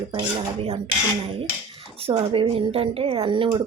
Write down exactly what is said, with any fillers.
పైన అవి అంటుకున్నాయి. సో అవి ఏంటంటే అన్నీ ఉడుకు